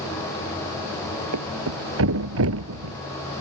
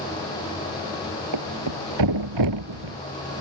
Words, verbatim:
(no speech)